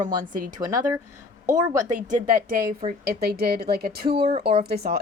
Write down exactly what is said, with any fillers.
from one city to another, or what they did that day, for if they did like a tour or if they saw